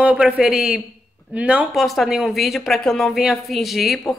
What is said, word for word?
Eu preferi não postar nenhum vídeo para que eu não venha fingir, porque